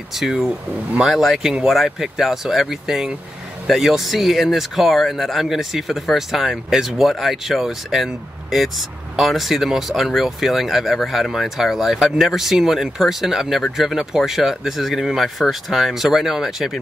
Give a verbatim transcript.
to my liking, what I picked out, so everything that you'll see in this car and that I'm gonna see for the first time is what I chose, and it's honestly the most unreal feeling I've ever had in my entire life. I've never seen one in person, I've never driven a Porsche, this is gonna be my first time. So right now I'm at Champion